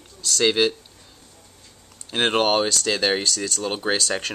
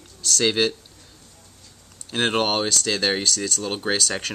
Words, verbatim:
save it, and it'll always stay there. You see it's a little gray section